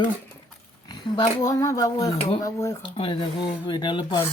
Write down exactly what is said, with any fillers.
বাবু আমার বাবু বাবু দেখো এটা হলো